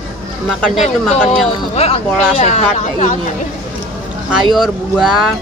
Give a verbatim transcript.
Makannya itu makan yang pola sehat ya ini. Sayur, buah,